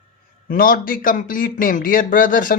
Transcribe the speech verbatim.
not the complete name. Dear brothers and